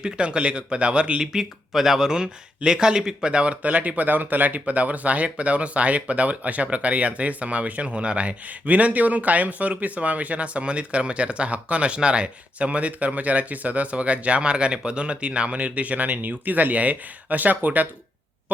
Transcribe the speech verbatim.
लिपिक टंकलेखक पदावर, लिपिक पदावरून लेखालिपिक पदावर, तलाठी पदावरून तलाठी पदावर, सहाय्यक पदावरून सहाय्यक पदावर अशा प्रकारे यांचं हे समावेशन होणार आहे। विनंतीवरून कायमस्वरूपी समावेशन हा संबंधित कर्मचाऱ्याचा हक्क नसणार आहे। संबंधित कर्मचाऱ्याची सदस्य वर्गात ज्या मार्गाने पदोन्नती, नामनिर्देशनाने नियुक्ती झाली आहे अशा कोट्यात